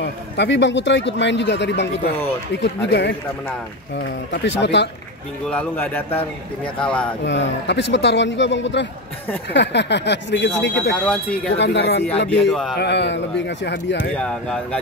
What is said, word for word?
Oh, tapi Bang Putra ikut main juga tadi Bang Putra? Ikut, ikut juga ya? Kita menang. Uh, tapi sebentar minggu lalu nggak datang, timnya kalah. Gitu. Uh, tapi sempat taruhan juga Bang Putra? Sedikit-sedikit. Bukan taruhan sih, kayak bukan lebih taruhan, ngasih lebih, hadiah doang. Uh, lebih ngasih hadiah ya? Iya, nggak